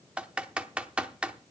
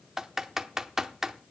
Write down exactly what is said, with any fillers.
(no speech)